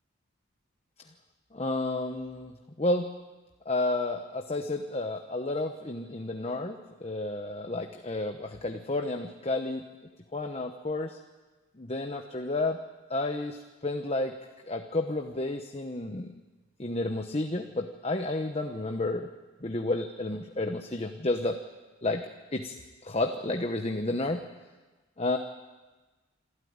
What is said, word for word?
Um, well, uh, as I said, uh, a lot of in, in the north, uh, like uh, Baja California, Mexicali, Tijuana, of course. Then after that, I spent like a couple of days in in Hermosillo, but I, I don't remember really well Hermo- Hermosillo. Just that, like it's hot, like everything in the north. Uh,